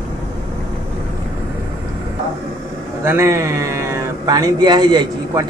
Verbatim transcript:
पानी दिया है